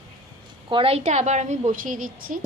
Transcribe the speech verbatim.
কড়াইটা আবার আমি বসিয়ে দিচ্ছি।